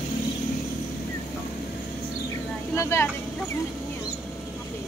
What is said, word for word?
Sila ba?